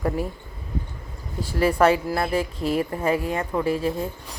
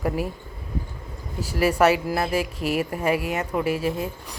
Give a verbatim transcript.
ਕਰਨੀ। ਪਿਛਲੇ ਸਾਈਡ ਇਹਨਾਂ ਦੇ ਖੇਤ ਹੈਗੇ ਆ ਥੋੜ੍ਹੇ ਜਿਹੇ,